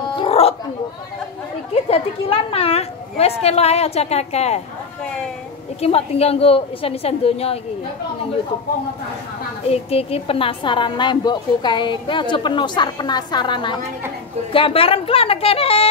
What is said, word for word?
Kerut. Iki dadi kilan, Mak. Wis kelo ae aja kakek. Oke. Iki mbok tinggal nggo isen-isen donya iki ning YouTube. Iki iki penasaran ae mbokku kae. Kowe aja penosar penasaran ae. Gambaran klan kene.